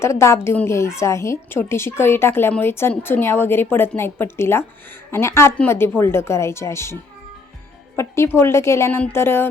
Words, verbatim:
तर दाब देऊन घ्यायचा आहे। छोटीशी कळी टाकल्यामुळे चुन्या वगैरे पडत नाहीत पट्टीला आणि आतमध्ये फोल्ड करायचे। अशी पट्टी फोल्ड केल्यानंतर